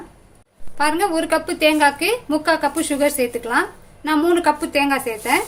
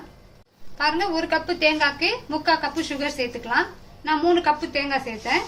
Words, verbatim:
பாருங்க, ஒரு கப்பு தேங்காய்க்கு முக்கால் கப்பு சுகர் சேர்த்துக்கலாம். நான் மூணு கப்பு தேங்காய் சேர்த்தேன்.